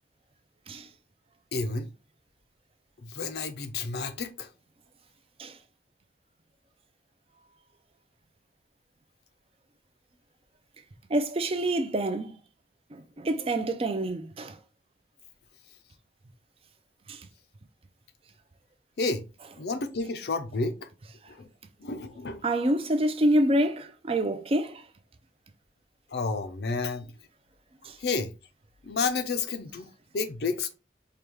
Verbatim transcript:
Even when I be dramatic, Especially then, it's entertaining. hey, want to take a short break? Are you suggesting a break? Are you okay? Oh man. Hey, managers can do take breaks